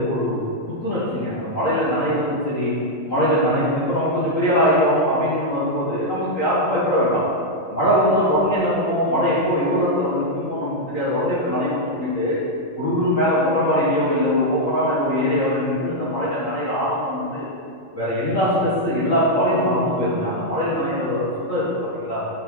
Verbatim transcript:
ஒரு புத்துணர்ச்சிங்க. அந்த மழையில நனையிறதும் சரி, மழையில நனைந்து இப்ப நம்ம கொஞ்சம் பெரிய ஆள் ஆயிட்டோம் அப்படின்னு வரும்போது, நமக்கு யாரும் பயப்பட வேண்டாம். மழை வருதுன்னா உடனே என்ன பண்ணுவோம்? மழை எப்போ எவ்வளோ நேரத்துல வந்து நிக்குமோ நமக்கு தெரியாது. உடனே போய் நனைவோம்னு சொல்லிட்டு, குடுகுடுன்னு மேல மொட்டை மாடியிலயோ இல்ல ஒரு ஓப்பனான ஒரு ஏரியாவுல நின்னு அந்த மழையில நனையிற ஆனந்தம் வந்து, வேற எல்லா ஸ்ட்ரெஸ் எல்லா கவலையும் மறந்து போயிருங்க. அந்த மழையில நனையிற சுகம் இருக்கு பார்த்தீங்களா?